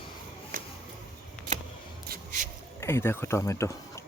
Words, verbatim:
এই দেখো টমেটো